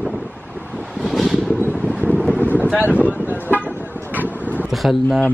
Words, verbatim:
تعرفوا أن دخلنا